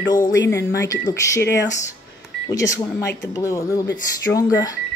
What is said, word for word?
it all in and make it look shithouse. We just want to make the blue a little bit stronger.